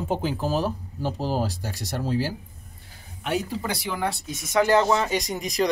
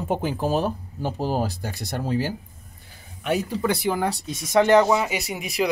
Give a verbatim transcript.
un poco incómodo, no puedo este, accesar muy bien. Ahí tú presionas y si sale agua es indicio de